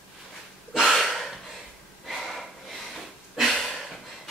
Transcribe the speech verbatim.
(no speech)